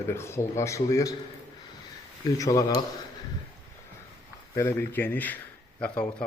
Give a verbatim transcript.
bir hol qarşılayır. İlk olaraq belə bir geniş yataq otağı